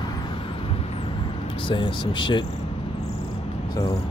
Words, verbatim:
saying some shit. So